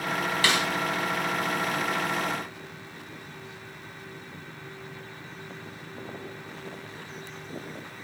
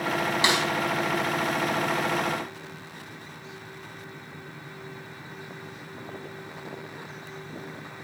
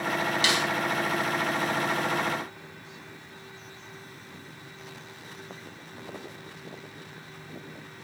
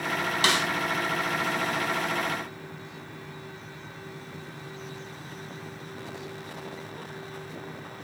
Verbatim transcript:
(no speech)